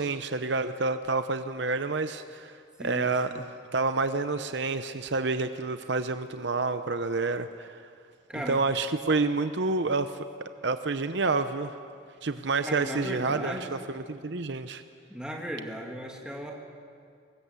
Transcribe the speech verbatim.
consciente, tá ligado? Que ela tava fazendo merda, mas é, tava mais na inocência, sem saber que aquilo fazia muito mal pra galera. Cara, então acho que foi muito. Ela foi, ela foi genial, viu? Tipo, mais que ela seja errada, acho que ela foi muito inteligente. Na verdade, eu acho que ela